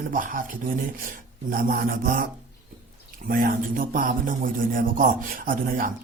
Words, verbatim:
hat kidone namana ba mayam jingdo pa ba nangoi doine ba ko aduna yam